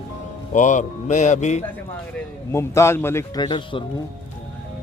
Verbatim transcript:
और मैं अभी मुमताज मलिक ट्रेडर्स पर हूँ।